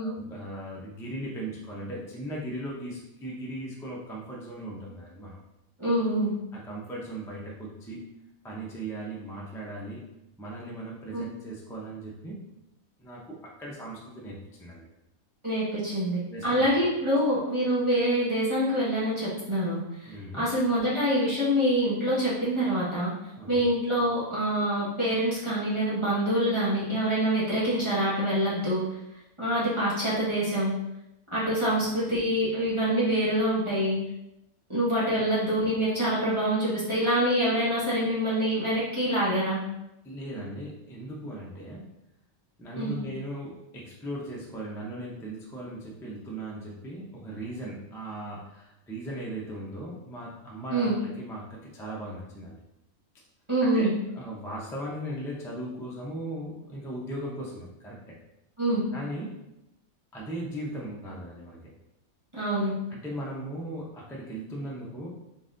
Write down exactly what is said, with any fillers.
ఆహ్, గిరిని పెంచుకోవాలి. అంటే చిన్న గిరిలో గీస్ గి గిరి గీసుకొని ఒక కంఫర్ట్ జోన్‌లో ఉంటాం గదండీ మనం. హ్మ్. హ్మ్. ఆ కంఫర్ట్ జోన్ బయటకొచ్చి పని చేయాలి, మాట్లాడాలి, మనల్ని మనం హ్మ్. ప్రెజెంట్ చేసుకోవాలని జెప్పి నాకు అక్కడి సంస్కృతి నేర్పించిందండి. నేర్పించింది. రెస్పెక్ట్. అలాగే ఇప్పుడు మీరు వేరే దేశానికి వెళ్ళానని చెప్తున్నారు. హ్మ్. అసలు మొదట ఈ విషయం మీ ఇంట్లో చెప్పిన తర్వాత, మీ ఓకే. ఇంట్లో ఆహ్, పేరెంట్స్ కానీ, లేదా బంధువులు గానీ ఎవరైనా వ్యతిరేకించారా? అటు వెళ్ళొద్దు. ఆహ్, అది పాశ్చాత్య దేశం. అటు సంస్కృతి ఇవన్నీ వేరుగా ఉంటాయి. నువ్వటు వెళ్ళొద్దు. నీ మీద చాలా ప్రభావం చూపిస్తాయి. ఇలా అని ఎవరైనా సరే మిమ్మల్ని వెనక్కి లాగారా? లేదండి. ఎందుకు అనంటే, నన్ను హ్మ్. నేను ఎక్స్‌ప్లోర్ చేసుకోవాలి. నన్ను నేను తెలుసుకోవాలని చెప్పి ఎళ్తున్నా అని చెప్పి ఒక రీజన్. ఆ రీజన్ ఏదైతే ఉందో మా హ్మ్. అమ్మానాన్నలకి, మా అక్కకి చాలా బాగా నచ్చిందండి. హ్మ్. అంటే హ్మ్. ఆహ్, వాస్తవానికి నేనెళ్ళేది చదువు కోసము, ఇంకా ఉద్యోగం కోసమే కరెక్టే. హ్మ్. కానీ అదే జీవితం గాదు గదండీ మనకి. అవును. అంటే మనము అక్కడికెళ్తున్నందుకు